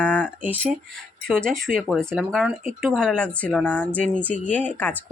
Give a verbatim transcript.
এসে সোজা শুয়ে পড়েছিলাম, কারণ একটু ভালো লাগছিল না যে নিচে গিয়ে কাজ